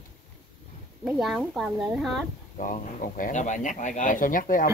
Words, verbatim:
Bây giờ không còn lại hết. Còn còn khỏe. Cho bà nhắc lại coi. Sao nhắc tới ông?